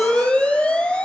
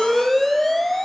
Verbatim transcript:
(no speech)